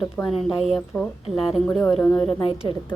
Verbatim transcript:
പോകാനുണ്ടായി. അപ്പോൾ എല്ലാവരും കൂടി ഓരോന്നോരോന്നായിട്ട് എടുത്തു.